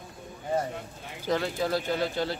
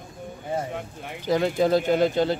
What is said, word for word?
चलो चलो चलो चलो